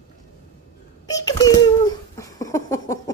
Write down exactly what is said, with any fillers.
Peekaboo!